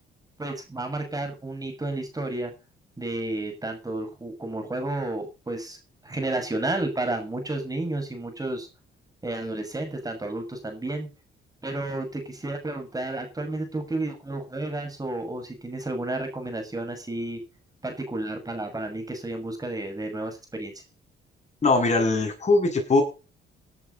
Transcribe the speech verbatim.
pues va a marcar un hito en la historia de tanto el ju- como el juego, pues generacional para muchos niños y muchos eh, adolescentes, tanto adultos también. Pero te quisiera preguntar, ¿actualmente tú qué videojuego juegas o, o si tienes alguna recomendación así particular para, para mí que estoy en busca de, de nuevas experiencias? No, mira, el juego que te puedo